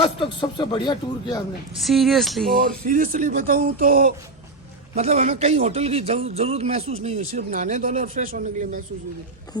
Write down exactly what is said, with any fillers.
आज तक सबसे बढ़िया टूर किया हमने सीरियसली। और सीरियसली बताऊं तो मतलब हमें कहीं होटल की जरूरत महसूस नहीं हुई, सिर्फ नहाने धोने और फ्रेश होने के लिए महसूस हुई।